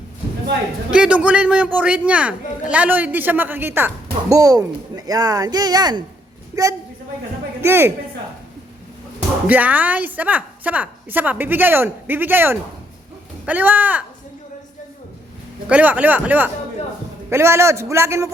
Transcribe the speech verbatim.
Okay, dungkulin mo yung forehead niya. Lalo hindi siya makakita. Boom. Yan. Okay, yan. Good. Okay. Yan. Isa pa. Isa pa. Isa pa. Bibigay yun. Bibigay yun. Kaliwa. Kaliwa, kaliwa, kaliwa. Kaliwa, Lods. Bulagin mo po.